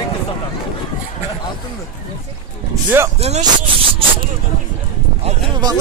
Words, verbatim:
Altın mı? Yok. Altın mı bak?